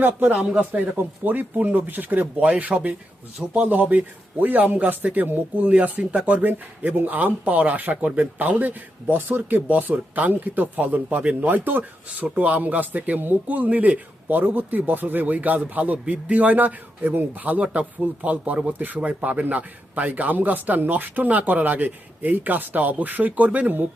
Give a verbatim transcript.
আপনার আম গাছটা এরকম পরিপূর্ণ বিশেষ করে বয়স হবে, ঝোপালো হবে, ওই আম গাছ থেকে মুকুল নেওয়ার চিন্তা করবেন এবং আম পাওয়ার আশা করবেন। তাহলে বছরকে বছর কাঙ্ক্ষিত ফলন পাবেন। নয়তো ছোট আম গাছ থেকে মুকুল নিলে পরবর্তী বছরে ওই গাছ ভালো বৃদ্ধি হয় না এবং ভালো একটা ফুল ফল পরবর্তী সময় পাবেন না। তাই আম গাছটা নষ্ট না করার আগে এই কাজটা অবশ্যই করবেন।